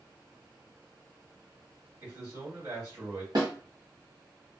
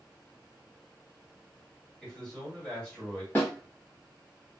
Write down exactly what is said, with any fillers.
If the zone of asteroid